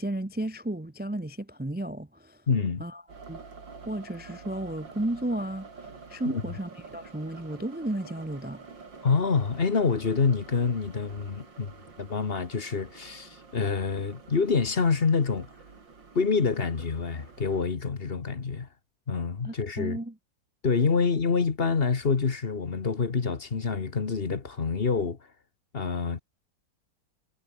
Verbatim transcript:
见人接触，交了哪些朋友，嗯。啊，或者是说我工作啊，生活上面遇到什么问题，我都会跟他交流的。哦，哎，那我觉得你跟你的嗯你的妈妈就是，呃，有点像是那种闺蜜的感觉喂，给我一种这种感觉。嗯，就是哦，对，因为因为一般来说，就是我们都会比较倾向于跟自己的朋友。呃